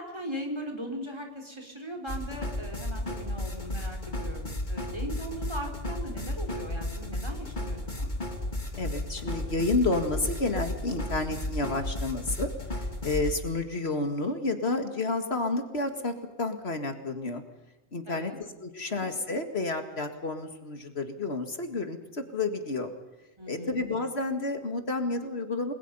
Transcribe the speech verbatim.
Yayın böyle donunca herkes şaşırıyor. Ben de e, hemen ne olduğunu merak ediyorum. E, yayın donduğunda artık neler oluyor yani? Neden yaşanıyor? Evet, şimdi yayın donması genellikle internetin yavaşlaması, e, sunucu yoğunluğu ya da cihazda anlık bir aksaklıktan kaynaklanıyor. İnternet Evet. hızı düşerse veya platformun sunucuları yoğunsa görüntü takılabiliyor. Hı E, tabii hı. bazen de modem ya da uygulama